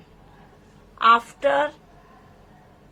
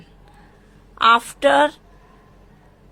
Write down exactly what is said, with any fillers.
After